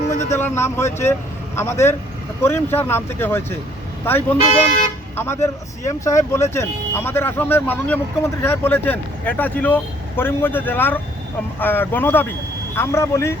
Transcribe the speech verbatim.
জেলার নাম হয়েছে আমাদের করিম শাহর নাম থেকে হয়েছে। তাই বন্ধুগণ, আমাদের সিএম সাহেব বলেছেন, আমাদের আসামের মাননীয় মুখ্যমন্ত্রী সাহেব বলেছেন এটা ছিল করিমগঞ্জ জেলার গণদাবি। আমরা বলি